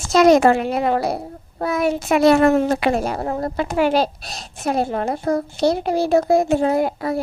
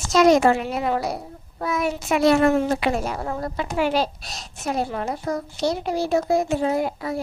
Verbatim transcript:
Install ചെയ്തോളൂ തന്നെ നമ്മൾ ഇൻസ്റ്റാൾ ചെയ്യാനൊന്നും നിൽക്കണില്ല. അപ്പോൾ നമ്മൾ പെട്ടെന്ന് തന്നെ ഇൻസ്റ്റാൾ ചെയ്യുമ്പോൾ ഇപ്പോൾ കേട്ട വീഡിയോ ഒക്കെ നിങ്ങൾ